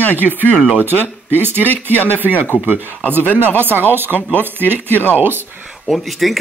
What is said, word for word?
hier fühlen, Leute, der ist direkt hier an der Fingerkuppe. Also wenn da Wasser rauskommt, läuft es direkt hier raus. Und ich denke,